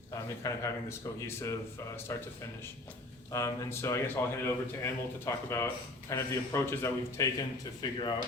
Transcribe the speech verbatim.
um, and kind of having this cohesive uh, start to finish. Um, and so I guess I'll hand it over to Anmol to talk about kind of the approaches that we've taken to figure out